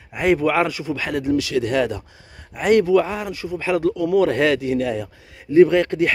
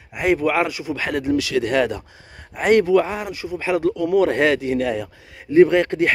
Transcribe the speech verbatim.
عيب وعار نشوفوا بحال هذا المشهد هذا، عيب وعار نشوفوا بحال هاد الامور هذه هنايا. اللي بغى يقضي